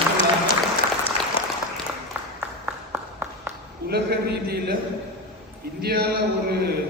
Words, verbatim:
உலக ரீதியில் இந்தியாவில் ஒரு